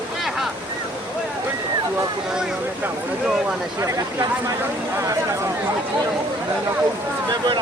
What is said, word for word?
Jua kuna inaonekana unajua wanashia